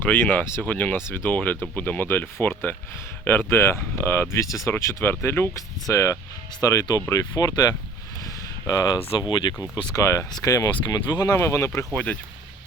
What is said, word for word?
Україна. Сьогодні у нас в відеоогляді буде модель Forte ар ді двісті сорок чотири люкс. Це старий добрий Forte. Заводик випускає з каємовськими двигунами, вони приходять.